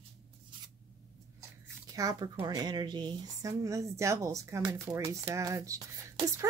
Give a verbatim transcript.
Capricorn energy. Some of those devils coming for you, Sag. This